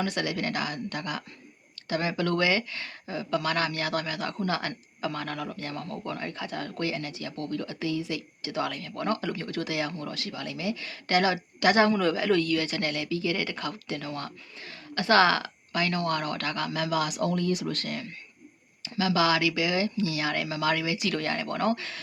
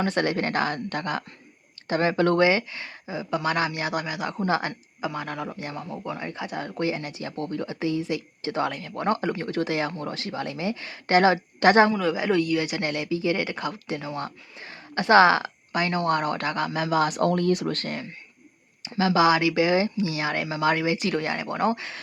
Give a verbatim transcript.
နှစ်လည်းဖြစ်နေတာဒါကဒါပေမဲ့ဘယ်လိုပဲပမာဏများသွားများသွားအခုနောက်ပမာဏတော့လို့မြန်မှာမဟုတ်ပေါ့နော်အဲ့ဒီခါကျတော့ကိုယ့်ရဲ့ energy ကပို့ပြီးတော့အသေးစိတ်ဖြစ်သွားလိမ့်မယ်ပေါ့နော်အဲ့လိုမျိုးအကျိုးသက်ရောက်မှုတော့ရှိပါလိမ့်မယ်ဒါတော့ဒါကြောင့်မို့လို့ပဲအဲ့လိုရည်ရွယ်ချက်နဲ့လည်းပြီးခဲ့တဲ့တစ်ခါတင်တော့အစပိုင်းတော့ကတော့ဒါက members only ဆိုလို့ရှိရင် member တွေပဲမြင်ရတယ် member တွေပဲကြည့်လို့ရတယ်ပေါ့နော်